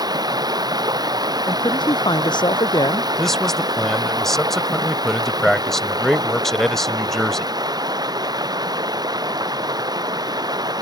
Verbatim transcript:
And couldn't he find yourself again? This was the plan that was subsequently put into practice in the great works at Edison, New Jersey.